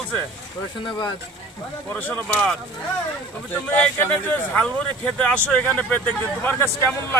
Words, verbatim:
পড়াশোনা বাদ। তুমি তুমি এখানে যে ঝালমুড়ি খেতে আসো, এখানে পেতে তোমার কাছে কেমন লাগে?